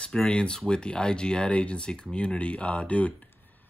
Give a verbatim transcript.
experience with the I G ad agency community. Uh, dude,